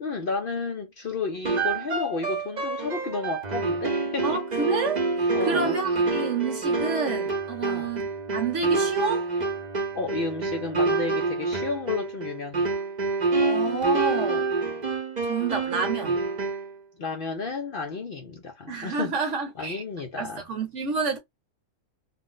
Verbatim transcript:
응, 나는 주로 이걸 해 먹어. 이거 돈 주고 사 먹기 너무 아까운데. 아, 그래? 어, 그러면 이 음식은 어, 만들기 쉬워? 어, 이 음식은 만들기 되게 쉬운 걸로 좀 유명해. 어, 정답 라면. 라면은 아닌입니다. 알았어. 아닙니다. 그럼 질문을